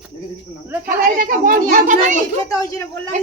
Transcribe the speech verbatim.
দেখে দেখি তো না। খেতে ওই জন্য বললাম।